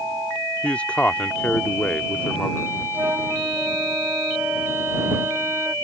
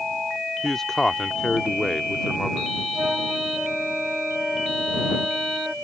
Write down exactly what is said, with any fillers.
He is caught and carried away with their mother.